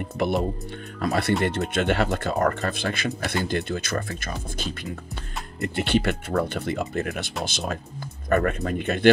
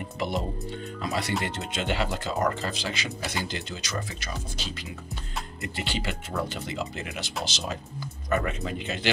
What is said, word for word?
below. Um, I think they do it. They have like an archive section. I think they do a terrific job of keeping it. They keep it relatively updated as well. So I, I recommend you guys.